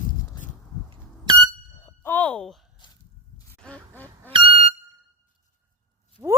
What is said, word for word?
Oh! Woo!